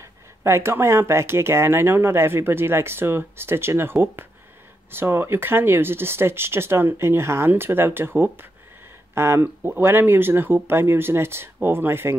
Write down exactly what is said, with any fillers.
Right, got my Aunt Becky again. I know not everybody likes to stitch in a hoop, so you can use it to stitch just on in your hand without a hoop. Um, when I'm using a hoop, I'm using it over my finger.